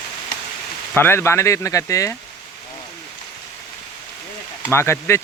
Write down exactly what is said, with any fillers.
పర్లేదు బాగానే దిగుతుంది కత్తి. మా కత్తి